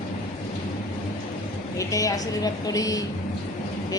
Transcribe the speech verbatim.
এটাই আশীর্বাদ করি।